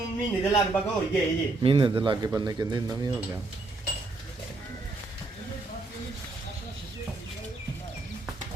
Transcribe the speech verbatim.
ਮਹੀਨੇ ਦੇ ਲਗਭਗ ਹੋ ਗਏ ਜੀ ਮਹੀਨੇ ਦੇ ਲਾਗੇ ਬੰਨੇ ਕਹਿੰਦੇ ਇੰਨਾ ਵੀ ਹੋ ਗਿਆ